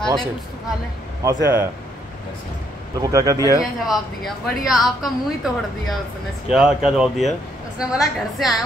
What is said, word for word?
वहाँ से वहाँ से आया। देखो क्या क्या दिया है, जवाब दिया बढ़िया, आपका मुंह ही तोड़ दिया उसने। क्या क्या जवाब दिया? उसने बोला घर से आया।